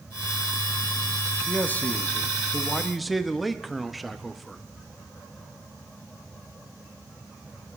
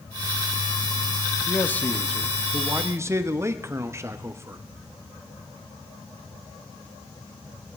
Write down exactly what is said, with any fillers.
Yes, he answered. So why do you say the late Colonel Shackelford?